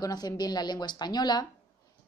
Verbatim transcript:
conocen bien la lengua española,